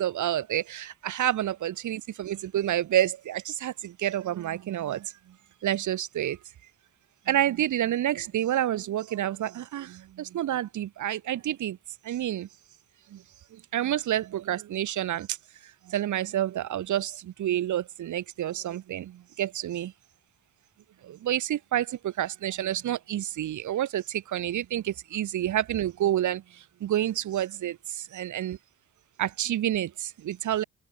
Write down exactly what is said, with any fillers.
stuff out there. I have an opportunity for me to put my best. I just had to get up. I'm like, you know what? Let's just do it. And I did it. And the next day, while I was working, I was like, ah, ah, it's not that deep. I, I did it. I mean, I almost left procrastination and telling myself that I'll just do a lot the next day or something. Get to me. But you see, fighting procrastination is not easy. Or what's your take on it? Do you think it's easy having a goal and going towards it and, and achieving it without